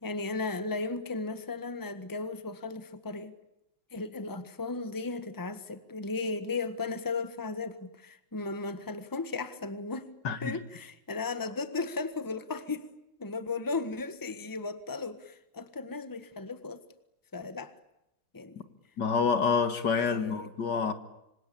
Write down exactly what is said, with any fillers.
يعني انا لا يمكن مثلا اتجوز واخلف في قرية. ال- الاطفال دي هتتعذب ليه؟ ليه يبقى انا سبب في عذابهم؟ ما, ما نخلفهمش احسن والله. يعني انا ضد الخلف في القرية. انا بقول لهم نفسي يبطلوا، اكتر ناس بيخلفوا اصلا، فلا يعني. ما هو اه شوية الموضوع